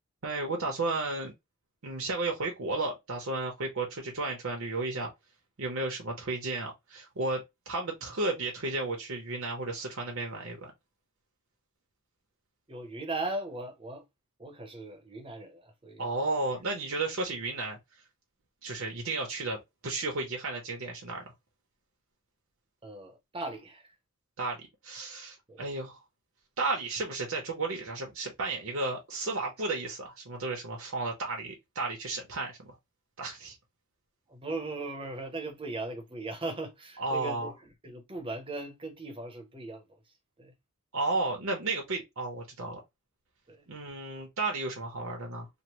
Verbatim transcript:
哎，我打算，嗯，下个月回国了，打算回国出去转一转，旅游一下，有没有什么推荐啊？我他们特别推荐我去云南或者四川那边玩一玩。有云南，我我我可是云南人啊，所以哦，那你觉得说起云南，就是一定要去的，不去会遗憾的景点是哪儿呢？呃，大理，大理。哎对，呦，大理是不是在中国历史上是是扮演一个司法部的意思啊？什么都是什么放到大理，大理去审判什么？大理。不不不不不不，那个不一样，那个不一样，那个哦这个部门跟跟地方是不一样的东西。对哦，那那个不一哦，我知道了。对，嗯，大理有什么好玩的呢？